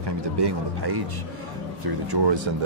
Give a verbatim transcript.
came into being on the page through the drawers and the